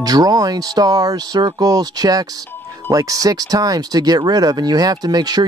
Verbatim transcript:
drawing stars, circles, checks like six times to get rid of, and you have to make sure